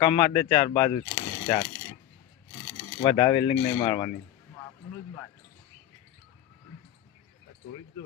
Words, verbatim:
ધક્કા માર દે ચાર બાજુ ચાર વધારે વેલ્ડિંગ નહીં મારવાની.